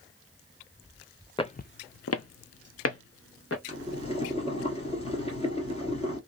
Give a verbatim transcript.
(no speech)